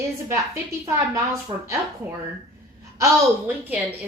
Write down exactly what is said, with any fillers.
is about fifty-five miles from Elkhorn. Oh, Lincoln is